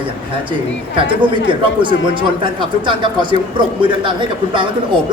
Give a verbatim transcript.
อย่างแท้จริงแขกผู้มีเกียรติครอบครัวสื่อมวลชนแฟนคลับทุกท่านครับขอเสียงปรบมือดังๆให้กับคุณปรางและคุณโอบ